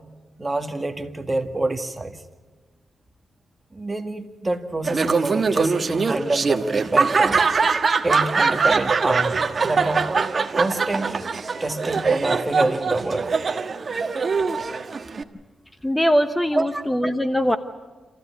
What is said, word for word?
large relative to their body size. They need that Me processing power confunden con un just to señor handle the siempre. background, pain independent arms that are constantly testing and are figuring the world. They also use tools in the